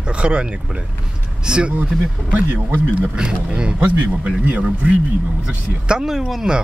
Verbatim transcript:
Охранник, блядь. Син... Ну, тебе... Пойди его возьми для прикола. Mm. Возьми его, блядь. Не, вриби его за всех. Да ну его нахуй.